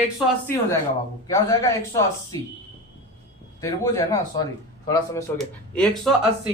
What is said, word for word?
एक सौ अस्सी हो जाएगा बाबू, क्या हो जाएगा एक सौ अस्सी, त्रिभुज है ना, सॉरी थोड़ा समय सो गया, एक सौ अस्सी